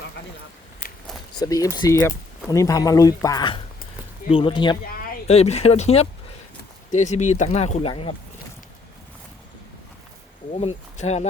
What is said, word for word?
สวัสดี เอฟ ซี ครับวันนี้พามาลุยป่าดูรถเฮียบเอ้ยไม่ใช่รถเฮียบ เจ ซี บี ตักหน้าขุนหลังครับโอ้มันใช่ไหม